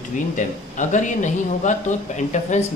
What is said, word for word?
Between them. अगर ये नहीं होगा तो इंटरफेरेंस